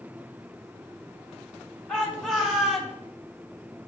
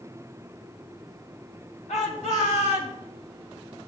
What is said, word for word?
Radfahren!